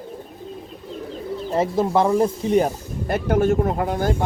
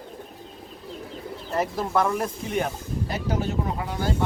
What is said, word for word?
একদম বারোলেস ক্লিয়ার, একটা লজে কোনো ফাটা নাই।